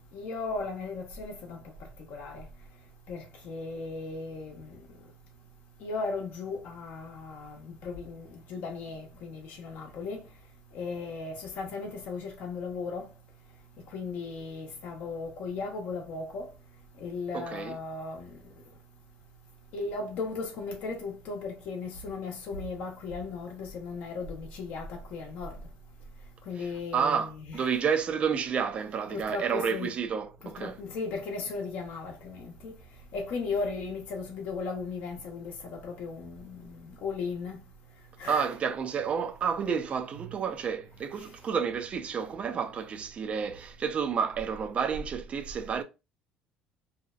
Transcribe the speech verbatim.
Io la mia situazione è stata un po' particolare perché io ero giù, a, in provin- giù da me, quindi vicino Napoli, e sostanzialmente stavo cercando lavoro e quindi stavo con Jacopo da poco. Il, Ok. e ho dovuto scommettere tutto perché nessuno mi assumeva qui al nord se non ero domiciliata qui al nord. Ah, Quindi dovevi già essere domiciliata in pratica, era purtroppo un sì, requisito. Ok. purtroppo sì, perché nessuno ti chiamava altrimenti. E quindi io ho iniziato subito con la convivenza, quindi è stata proprio un all-in. Ah, che ti ha conse- oh, ah, quindi hai fatto tutto qua, cioè, e cos- scusami per sfizio, come hai fatto a gestire, cioè, insomma, erano varie incertezze, vari